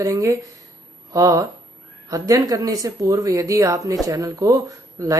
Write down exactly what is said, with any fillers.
करेंगे। और अध्ययन करने से पूर्व यदि आपने चैनल को लाइक